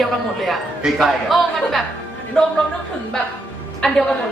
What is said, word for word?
เดียวกันหมดเลยอะใกล้ๆกันโอ้มันแบบดมเรานึกถึงแบบอันเดียวกันหมด